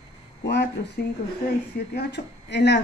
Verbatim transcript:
cuatro, cinco, seis, siete, ocho. En la